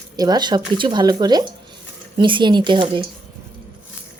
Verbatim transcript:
এবার সব কিছু ভালো করে মিশিয়ে নিতে হবে।